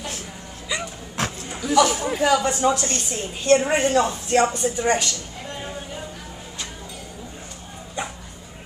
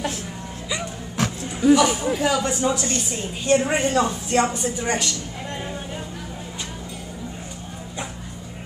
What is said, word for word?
Oh, curve was not to be seen. He had ridden off the opposite direction.